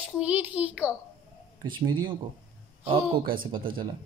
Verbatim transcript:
कश्मीरी को कश्मीरियों को आपको कैसे पता चला?